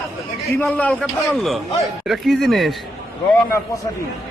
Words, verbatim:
কি মারলো? আলকাতরা মারলো? এটা কি জিনিস? রং আর পশাটি।